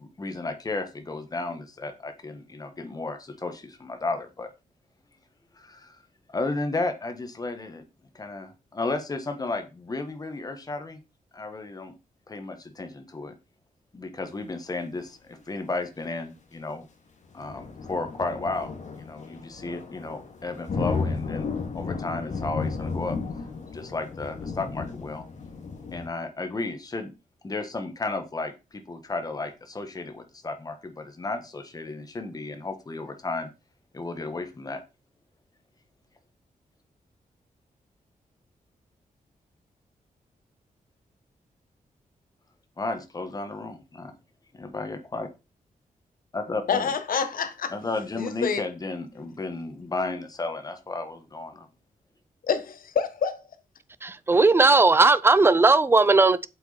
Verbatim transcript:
reason I care if it goes down is that I can, you know, get more Satoshis from my dollar. But other than that, I just let it kind of, unless there's something like really, really earth-shattering, I really don't pay much attention to it, because we've been saying this, if anybody's been in, you know, um, for quite a while, you know, you just see it, you know, ebb and flow, and then over time it's always going to go up, just like the, the stock market will. And I agree, it should, there's some kind of like, people who try to like associate it with the stock market, but it's not associated, and it shouldn't be, and hopefully over time it will get away from that. Well, I just closed down the room. Nah, everybody got quiet. I thought I thought Jim and Nick had been, been buying and selling. That's why I was going on. We know. I'm, I'm the low woman on the